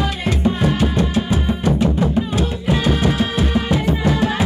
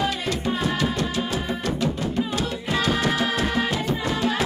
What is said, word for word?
(no speech)